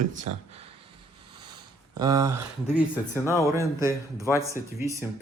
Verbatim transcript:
Дивіться, ціна оренди двадцять вісім